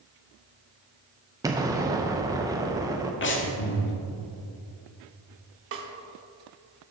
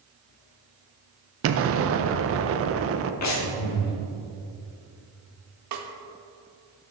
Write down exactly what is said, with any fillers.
(no speech)